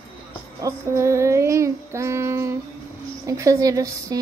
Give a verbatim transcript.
Ok, então tem que fazer assim.